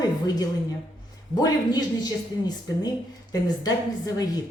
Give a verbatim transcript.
виділення, болі в ніжній частині спини та нездатність завагітніти.